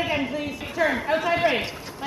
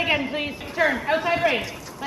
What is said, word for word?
Again, please. Turn. Outside right.